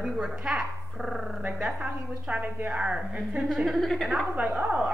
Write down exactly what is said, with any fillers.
we were cats. Like, that's how he was trying to get our attention. And I was like, oh.